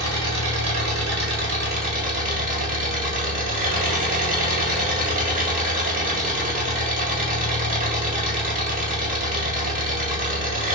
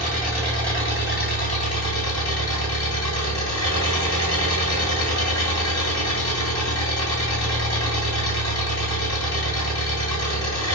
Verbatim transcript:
(no speech)